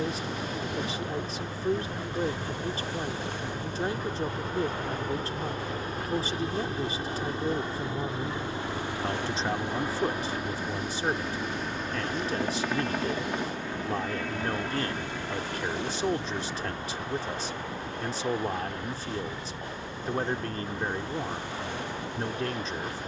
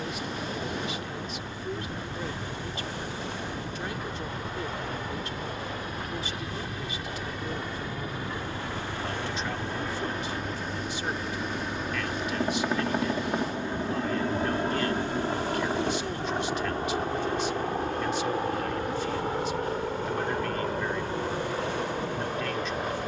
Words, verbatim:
She ate some fruit and bread from each plate, and drank a drop of milk out of each mug, for she did not wish to take milk from one woman. But to travel on foot was more certain, and Denis knew it by no inn would carry a soldier's tent with us, and so lie in the fields, the weather being very warm, no danger from